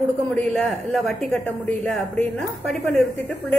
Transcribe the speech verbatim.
கொடுக்க முடியல இல்ல வட்டி கட்ட முடியல அப்படின்னா படிப்பை நிறுத்திட்டு